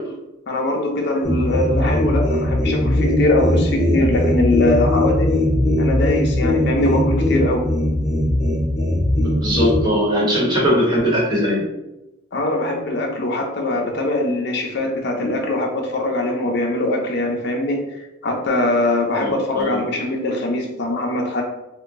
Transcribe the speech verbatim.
انا برضو كده ال- الحلو لا ما بحبش اكل فيه كتير او ادوس فيه كتير، لكن الحوادق انا دايس يعني فاهمني، باكل كتير قوي. بالظبط اه، يعني شك- شكلك بتحب الاكل زي. انا بحب الاكل، وحتى ب- بتابع الشيفات بتاعه الاكل، وبحب اتفرج عليهم وهما بيعملوا اكل يعني فاهمني. حتى بحب اتفرج على بشاميل الخميس بتاع محمد حاتم.